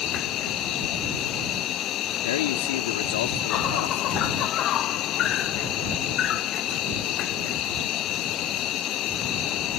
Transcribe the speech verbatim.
There you see the results of the process.